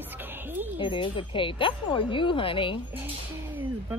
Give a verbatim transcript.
It's cape. It is a cape. That's more you, honey. It is, but